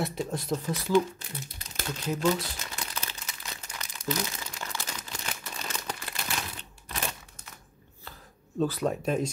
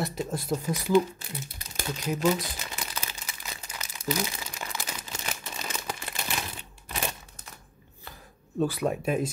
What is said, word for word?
Let's take us the first look at the cables. Looks like there is